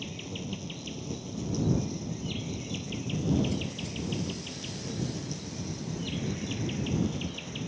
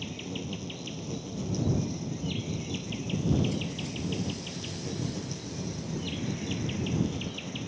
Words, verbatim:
(no speech)